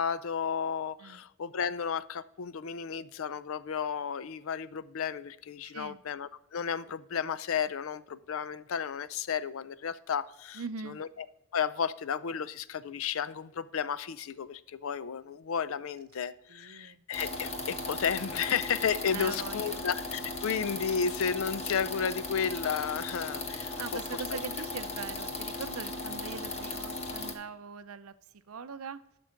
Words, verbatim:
o Mh. o prendono H appunto minimizzano proprio i vari problemi perché dici: "No Sì. vabbè, ma no non è un problema serio, no, un problema mentale non è serio", quando in realtà Mh-mh. secondo me poi a volte da quello si scaturisce anche un problema fisico, perché poi vuoi o non vuoi la mente Sì. è è è potente ed è Eh, a voglia. oscura, quindi se non si ha cura di quella No, può questa cosa portare che dici è vero. Ti ricordo che quando io le prime volte andavo dalla psicologa